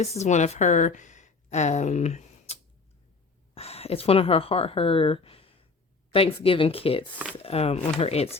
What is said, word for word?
This is one of her, um, it's one of her, her Thanksgiving kits um, on her Etsy